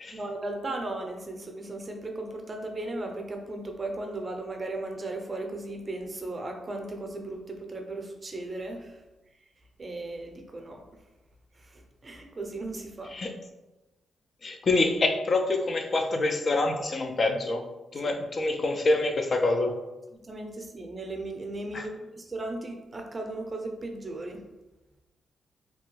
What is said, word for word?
No, in realtà no, nel senso mi sono sempre comportata bene, ma perché appunto poi quando vado magari a mangiare fuori così penso a quante cose brutte potrebbero succedere e dico no, così non si fa. Quindi è proprio come quattro ristoranti, se non peggio. Tu, Sì. me- tu mi confermi questa cosa? Assolutamente sì, nelle mi- nei migliori ristoranti accadono cose peggiori.